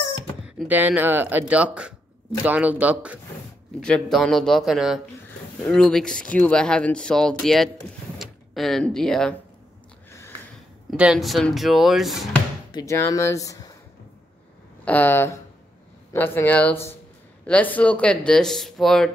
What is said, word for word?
then uh, a duck, Donald Duck, Drip Donald Duck, and a Rubik's Cube I haven't solved yet. And yeah. Then some drawers, pajamas, uh, nothing else. Let's look at this part.